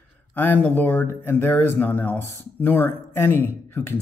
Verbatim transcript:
I am the Lord, and there is none else, nor any who can